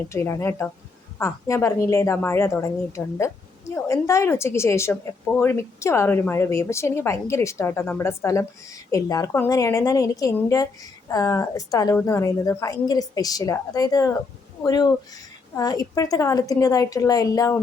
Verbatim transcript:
മിലിറ്ററിയിലാണ് കേട്ടോ. ആ ഞാൻ പറഞ്ഞില്ലേ ഇതാ മഴ തുടങ്ങിയിട്ടുണ്ട്. എന്തായാലും ഉച്ചയ്ക്ക് ശേഷം എപ്പോഴും മിക്കവാറും ഒരു മഴ പെയ്യും. പക്ഷേ എനിക്ക് ഭയങ്കര ഇഷ്ടമാണ് കേട്ടോ നമ്മുടെ സ്ഥലം. എല്ലാവർക്കും അങ്ങനെയാണ്. എന്നാലും എനിക്ക് എൻ്റെ സ്ഥലം എന്ന് പറയുന്നത് ഭയങ്കര സ്പെഷ്യലാണ്. അതായത് ഒരു ഇപ്പോഴത്തെ കാലത്തിൻ്റേതായിട്ടുള്ള എല്ലാം